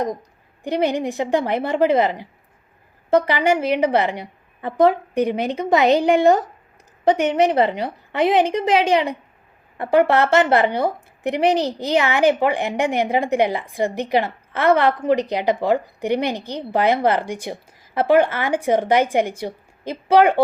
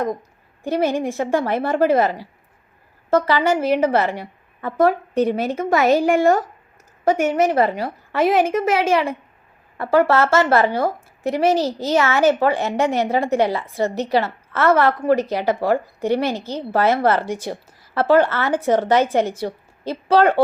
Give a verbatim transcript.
തിരുമേനി നിശബ്ദമായി മറുപടി പറഞ്ഞു. അപ്പോൾ കണ്ണൻ വീണ്ടും പറഞ്ഞു, അപ്പോൾ തിരുമേനിക്കും ഭയമില്ലല്ലോ? അപ്പോൾ തിരുമേനി പറഞ്ഞു, അയ്യോ എനിക്കും പേടിയാണ്. അപ്പോൾ പാപ്പാൻ പറഞ്ഞു, തിരുമേനി ഈ ആന ഇപ്പോൾ എൻ്റെ നിയന്ത്രണത്തിലല്ല, ശ്രദ്ധിക്കണം. ആ വാക്കും കൂടി കേട്ടപ്പോൾ തിരുമേനിക്ക് ഭയം വർദ്ധിച്ചു. അപ്പോൾ ആന ചെറുതായി ചലിച്ചു. ഇപ്പോൾ